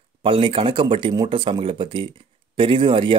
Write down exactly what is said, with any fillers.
பழனி கணக்கம்பட்டி மூட்டசாமிகளை பற்றி பெரிதும் அறிய